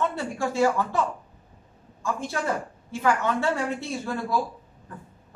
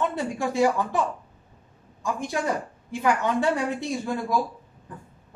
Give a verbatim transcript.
on them because they are on top of each other. If I on them, everything is going to go